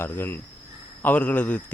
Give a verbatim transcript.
அவர்களது